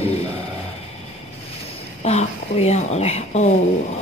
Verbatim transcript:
Aku yang oleh Allah